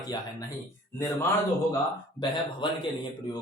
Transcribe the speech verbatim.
किया है, नहीं, निर्माण जो होगा वह भवन के लिए प्रयोग